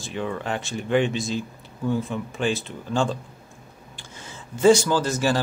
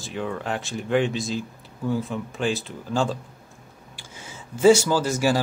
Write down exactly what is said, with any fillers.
you're actually very busy moving from place to another. This mode is gonna